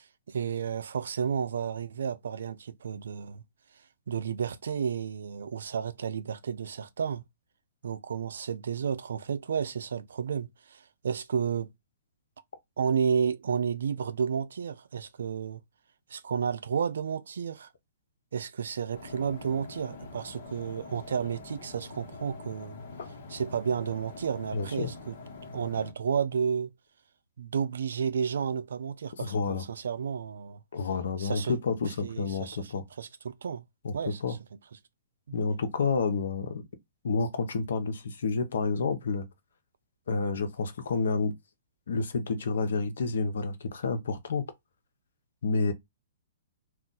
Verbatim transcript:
Et euh, forcément, on va arriver à parler un petit peu de, de liberté et euh, où s'arrête la liberté de certains et où commence celle des autres. En fait, ouais, c'est ça le problème. Est-ce que on est, on est libre de mentir? Est-ce que, est-ce qu'on a le droit de mentir? Est-ce que c'est réprimable de mentir? Parce que en termes éthiques, ça se comprend que c'est pas bien de mentir, mais Bien après, sûr. est-ce que on a le droit de d'obliger les gens à ne pas mentir? Parce que Voilà. sincèrement, euh, Voilà. Mais ça on se peut pas tout fait, simplement, ça on se peut fait pas. presque tout le temps. On Ouais, peut ça pas. se fait presque. Mais en tout cas, euh, moi, quand tu me parles de ce sujet, par exemple, euh, je pense que quand même, le fait de dire la vérité, c'est une valeur qui est très importante. Mais